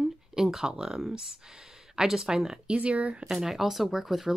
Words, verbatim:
in columns. I just find that easier, and I also work with really